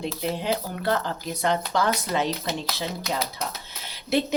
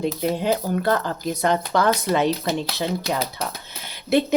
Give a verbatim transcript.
देखते हैं उनका आपके साथ पास्ट लाइफ कनेक्शन क्या था। देखते